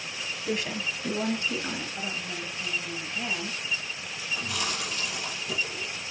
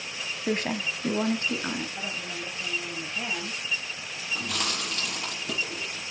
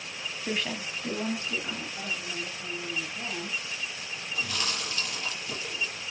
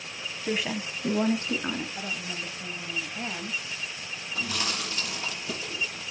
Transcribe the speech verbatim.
Lucian, you want to see on it? I don't remember putting it in the pan.